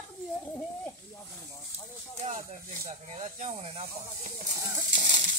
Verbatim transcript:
क्या देखता